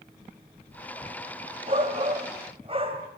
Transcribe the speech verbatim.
(no speech)